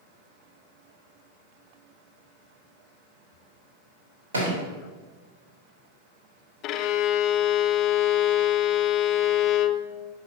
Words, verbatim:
(no speech)